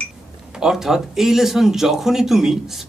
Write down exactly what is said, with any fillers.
অর্থাৎ এই লেসন যখনই তুমি